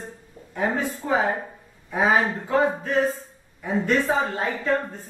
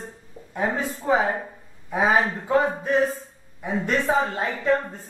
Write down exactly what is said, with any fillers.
m squared, and because this and this are like terms, this